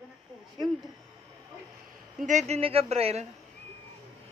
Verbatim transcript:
Yung, hindi din ni Gabriel.